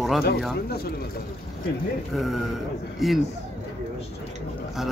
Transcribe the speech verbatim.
Rabia in